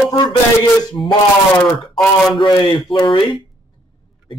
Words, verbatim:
For Vegas, Marc-Andre Fleury.